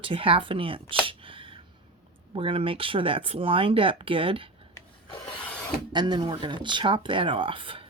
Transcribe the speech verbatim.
to half an inch. We're going to make sure that's lined up good, and then we're going to chop that off.